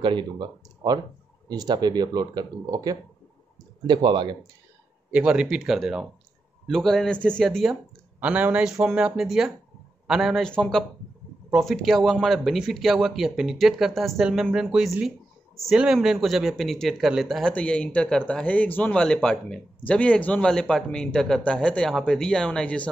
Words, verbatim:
कर ही दूंगा और इंस्टा पे भी अपलोड कर दूंगा। ओके, देखो अब आगे एक बार रिपीट कर दे रहा हूँ। लोकल एनेस्थेसिया दिया, अनायोनाइज फॉर्म में आपने दिया। अनायोनाइज फॉर्म का प्रॉफिट क्या हुआ, हमारा बेनिफिट क्या हुआ कि यह पेनिट्रेट करता है सेल मेम्ब्रेन को इजिली। सेल मेम्ब्रेन को जब यह पेनिट्रेट कर लेता है तो यह इंटर करता है एक्सोन वाले पार्ट में। जब यह एक्सोन वाले पार्ट में इंटर करता है तो यहाँ पे रीआयोनाइजेशन